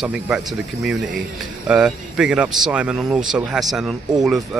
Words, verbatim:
Something back to the community. Uh, bigging up Simon and also Hassan and all of uh,